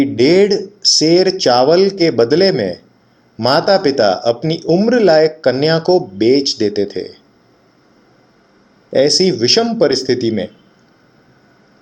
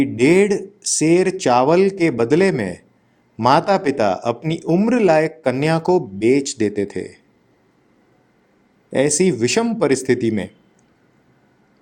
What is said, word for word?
डेढ़ सेर चावल के बदले में माता पिता अपनी उम्र लायक कन्या को बेच देते थे। ऐसी विषम परिस्थिति में